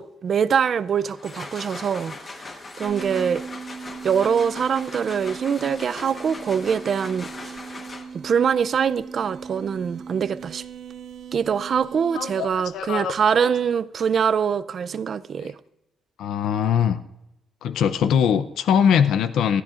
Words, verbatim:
매달 뭘 자꾸 바꾸셔서 그런 게 여러 사람들을 힘들게 하고 거기에 대한 불만이 쌓이니까 더는 안 되겠다 싶기도 하고 제가 그냥 다른 분야로 갈 생각이에요. 아, 그쵸. 저도 처음에 다녔던